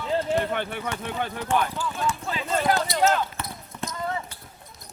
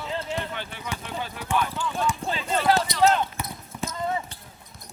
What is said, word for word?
推快推快推快推快！